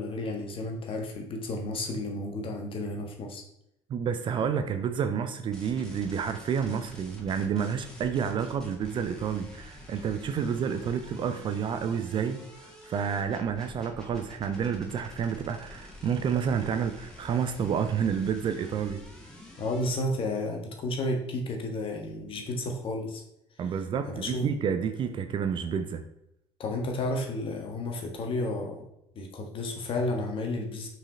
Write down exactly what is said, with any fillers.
غير يعني زي ما انت عارف البيتزا المصري اللي موجودة عندنا هنا في مصر. بس هقول لك البيتزا المصري دي دي, دي حرفيا مصري، يعني دي ملهاش اي علاقه بالبيتزا الايطالي. انت بتشوف البيتزا الايطالي بتبقى رفيعه قوي ازاي، فلا ملهاش علاقه خالص. احنا عندنا البيتزا حرفيا بتبقى ممكن مثلا تعمل خمس طبقات من البيتزا الايطالي. اه بالظبط، يعني بتكون شبه الكيكة كده، يعني مش بيتزا خالص. بالظبط، يعني دي شو. كيكه دي كيكه كده مش بيتزا. طب انت تعرف ال- هما في ايطاليا بيقدسوا فعلا عمايل البيتزا